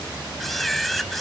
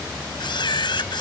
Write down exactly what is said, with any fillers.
(no speech)